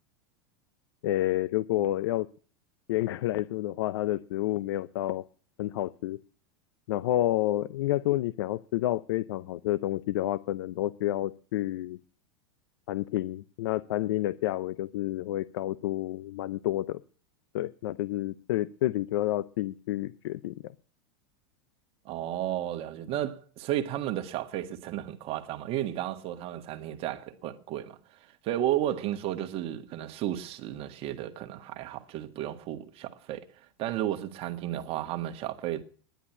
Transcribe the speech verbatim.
诶，如果要严格来说的话，它的食物没有到很好吃。然后应该说你想要吃到非常好吃的东西的话，可能都需要去餐厅。那餐厅的价位就是会高出蛮多的。对，那就是这里这里就要自己去决定的。哦，了解。那所以他们的小费是真的很夸张嘛？因为你刚刚说他们餐厅的价格会很贵嘛，所以我我有听说就是可能素食那些的可能还好，就是不用付小费。但如果是餐厅的话，他们小费